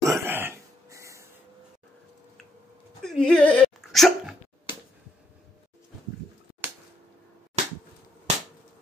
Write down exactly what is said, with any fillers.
Yeah. Shut.